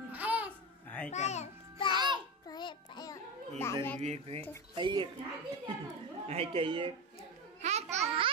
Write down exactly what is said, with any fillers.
हाय का इधर ये हाय क्या ये